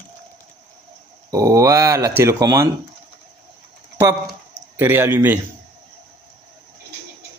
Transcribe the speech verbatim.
Voilà, la télécommande, pop, réallumée.